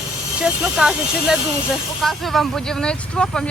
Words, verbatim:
Чесно кажучи, не дуже. Показую вам будівництво.